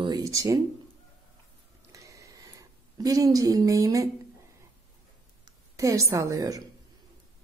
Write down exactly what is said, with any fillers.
için birinci ilmeğimi ters alıyorum.